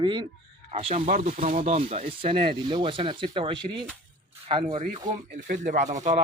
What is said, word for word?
عشان برضو في رمضان ده السنه دي اللي هو سنه ستة وعشرين هنوريكم الفدل بعد ما طلع